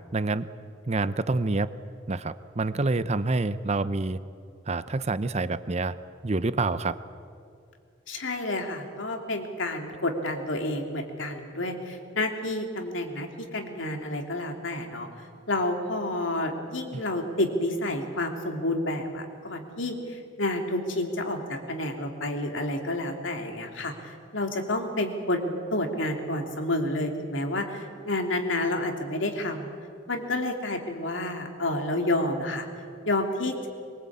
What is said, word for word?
ดังนั้นงานก็ต้องเนี๊ยบนะครับมันก็เลยทำให้เรามีอ่าทักษะนิสัยแบบเนี้ยอยู่หรือเปล่าครับใช่เลยค่ะก็เป็นการกดดันตัวเองเหมือนกันด้วยหน้าที่ตำแหน่งหน้าที่การงานอะไรก็แล้วแต่เนาะแล้วพอยิ่งเราติดนิสัยความสมบูรณ์แบบอะก่อนที่งานทุกชิ้นจะออกจากแผนกเราไปหรืออะไรก็แล้วแต่อย่างเงี้ยค่ะเราจะต้องเป็นคนตรวจงานก่อนเสมอเลยถึงแม้ว่างานนั้นๆเราอาจจะไม่ได้ทำมันก็เลยกลายเป็นว่าเอ่อเรายอมอะค่ะยอมที่จ